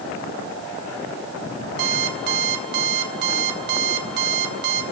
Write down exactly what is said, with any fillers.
(no speech)